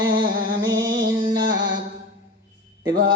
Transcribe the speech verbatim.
Amen. Diba?